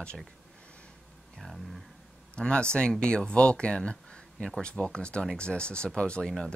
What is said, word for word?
logic. Um, I'm not saying be a Vulcan. You know, of course, Vulcans don't exist. So supposedly, you know,